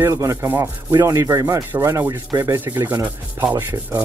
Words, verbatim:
Still going to come off. We don't need very much, so right now we're just basically going to polish it. Uh,